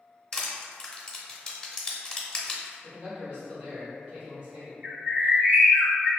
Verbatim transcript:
The conductor was still there, kicking and skating.